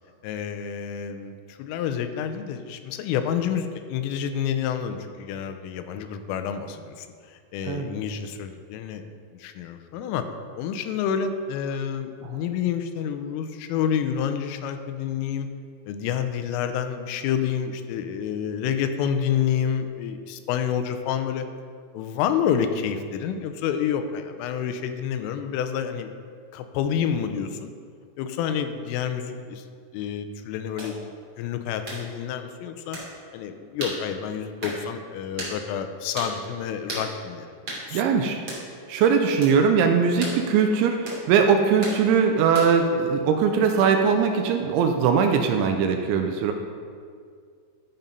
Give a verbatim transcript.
Emm, türler ve zevkler değil de şimdi mesela yabancı müzik İngilizce dinlediğini anladım çünkü genellikle yabancı gruplardan bahsediyorsun. Eee, Evet. İngilizce söylediklerini düşünüyorum şu an ama onun dışında öyle, eee, ne bileyim, işte, hani, Rusça, öyle Yunanca şarkı dinleyeyim, eee, diğer dillerden bir şey alayım, işte, eee, reggaeton dinleyeyim, eee, İspanyolca falan böyle var mı öyle keyiflerin? Yoksa yok, ya, ben öyle şey dinlemiyorum. Biraz daha, hani, kapalıyım mı diyorsun? Yoksa, hani, diğer müzik is eee, türlerini böyle günlük hayatında dinler misin? Yoksa, hani, yok, hayır ben yüzde doksan eee, rock'a sabitim ve rock dinlerim mi diyorsun? Yani, ş şöyle düşünüyorum, yani, müzik bir kültür ve o kültürü, aaa, o kültüre sahip olmak için o zaman geçirmen gerekiyor bir süre.